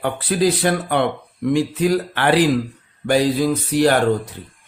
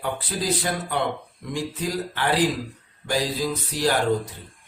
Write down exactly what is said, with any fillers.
oxidation of methyl arine by using C r O three.